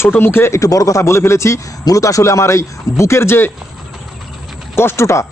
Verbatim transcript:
ছোট মুখে একটু বড় কথা বলে ফেলেছি। মূলত আসলে আমার এই বুকের যে কষ্টটা